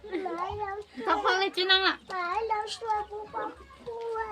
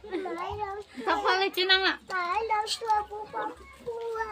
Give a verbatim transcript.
Sapa le cinang ah.